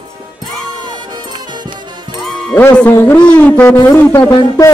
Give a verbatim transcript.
Ese grito, negrita, cantó.